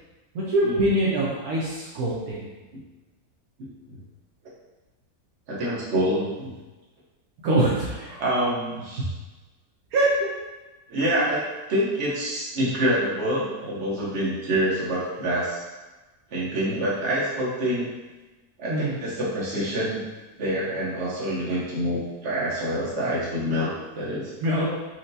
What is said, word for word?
What's your opinion of ice sculpting? I think it's gold. Gold. Um, yeah, I think it's incredible. I've also been curious about glass painting, but ice sculpting, I think it's the precision there, and also you need to move fast, or else the ice will melt. That is. No.